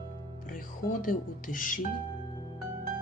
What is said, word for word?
приходив у тиші